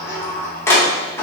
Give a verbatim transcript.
(no speech)